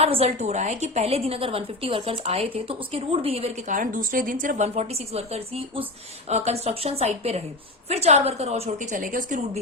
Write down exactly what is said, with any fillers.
result हो रहा है कि पहले दिन अगर एक सौ पचास वर्कर्स आए थे तो उसके रूड बिहेवियर के कारण दूसरे दिन सिर्फ एक सौ छियालीस वर्कर्स ही उस कंस्ट्रक्शन साइट पे रहे, फिर चार वर्कर और छोड़ के चले गए, उसके रूड